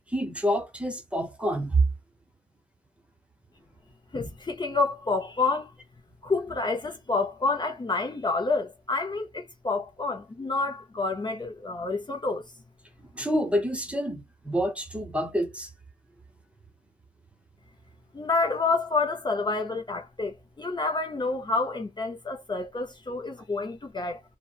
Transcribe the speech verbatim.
He dropped his popcorn. Speaking of popcorn, who prices popcorn at nine dollars? I mean, it's popcorn, not gourmet uh, risottos. True, but you still bought two buckets. That was for the survival tactic. You never know how intense a circus show is going to get.